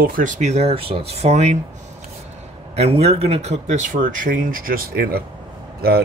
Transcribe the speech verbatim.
little crispy there, so that's fine. And we're going to cook this for a change just in a uh,